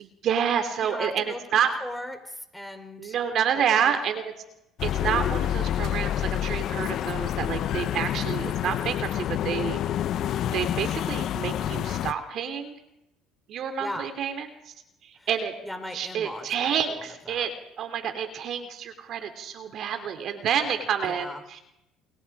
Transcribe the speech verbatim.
Yeah, Do you so and have to and go it's through not courts and No, none of that, and it's it's not one of those programs, like, I'm sure you've heard of those that, like, they've actually it's not bankruptcy, but they they basically make you stop paying your Yeah. monthly payments, and it Yeah, my sh it in-laws have a lot tanks of that. it oh my god, it tanks your credit so badly, and then they come in Yeah.